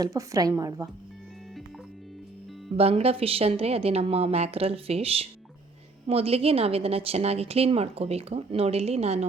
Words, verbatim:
ಸ್ವಲ್ಪ ಫ್ರೈ ಮಾಡುವ. ಬಂಗ್ಡಾ ಫಿಶ್ ಅಂದರೆ ಅದೇ ನಮ್ಮ ಮ್ಯಾಕ್ರಲ್ ಫಿಶ್. ಮೊದಲಿಗೆ ನಾವು ಇದನ್ನು ಚೆನ್ನಾಗಿ ಕ್ಲೀನ್ ಮಾಡ್ಕೋಬೇಕು. ನೋಡಿಲ್ಲಿ ನಾನು